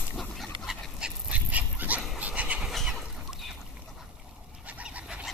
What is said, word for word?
(no speech)